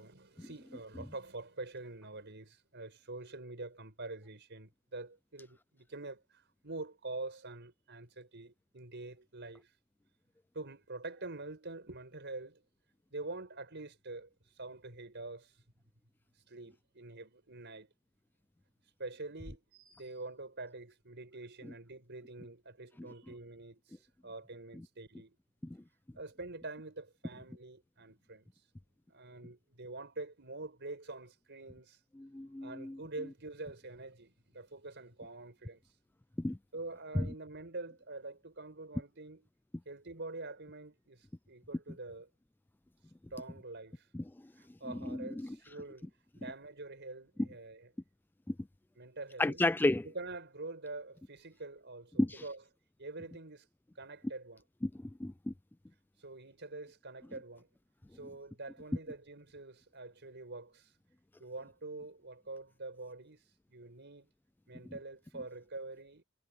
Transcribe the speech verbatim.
See a lot of work pressure in nowadays, uh, social media comparison that will become a more cause and anxiety in their life. To protect the mental mental health, they want at least uh, seven to eight hours sleep in every night. Especially they want to practice meditation and deep breathing in at least twenty minutes or ten minutes daily. Uh, spend the time with the family and friends, and they want to take more breaks on screens. And good health gives us energy, the focus and confidence. So uh, in the mental, I like to conclude one thing: healthy body, happy mind is equal to the strong life, or, or else you will damage your health, uh, mental health. You Exactly. cannot grow the physical also, because everything is connected one. So each other is connected one. So that only the gyms is actually works. You want to work out the bodies, you need mental health for recovery